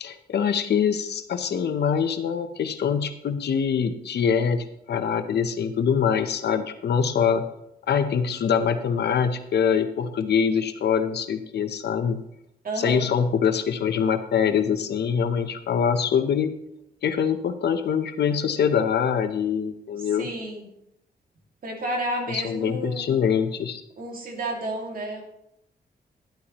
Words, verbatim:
Eu acho que s assim, mais na questão, tipo, de de ética, caráter e assim, tudo mais, sabe, tipo, não só: "Ai, tem que estudar matemática e português, história, não sei o quê", sabe. Sair Aham. só um pouco dessas questões de matérias, assim, e realmente falar sobre questões importantes mesmo de viver em sociedade, entendeu, Sim, preparar que são mesmo bem um pertinentes. um cidadão, né.